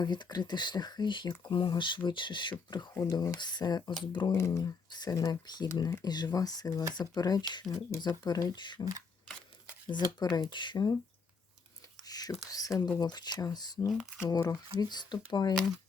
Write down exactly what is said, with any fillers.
Відкрити шляхи якомога швидше, щоб приходило все озброєння, все необхідне. І жива сила. Заперечую, заперечую, заперечую, щоб все було вчасно. Ворог відступає.